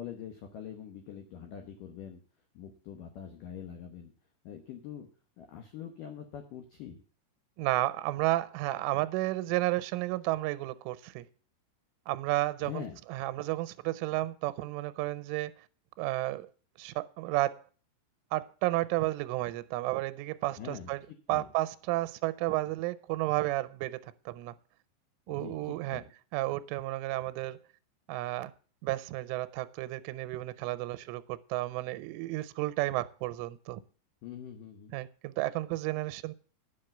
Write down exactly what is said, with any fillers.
বলে যে সকালে এবং বিকেলে একটু হাঁটাহাঁটি করবেন, মুক্ত বাতাস গায়ে লাগাবেন। অ্যা কিন্তু আসলেও কি আমরা তা করছি? না, আমরা হ্যাঁ, আমাদের জেনারেশনে কিন্তু আমরা এগুলো করছি। আমরা যখন হ্যাঁ, হ্যাঁ, আমরা যখন ছোট ছিলাম তখন মনে করেন যে আ স রাত আটটা নয়টা বাজলে ঘুমায় যেতাম। আবার এদিকে পাঁচটা হ্যাঁ, ছয় ঠিক পা তাই। পাঁচটা ছয়টা বাজলে কোনোভাবে আর বেডে থাকতাম না। উ জি, উ ঠিক হ্যাঁ, তাই। হ্যাঁ, উঠে মনে করেন আমাদের আ ব্যাচমেট যারা থাকতো এদেরকে নিয়ে বিভিন্ন খেলাধুলা শুরু করতাম। মানে ই স্কুল টাইম আগ পর্যন্ত। হুম, হুম, হুম, হুম। হ্যাঁ, কিন্তু এখনকার জেনারেশন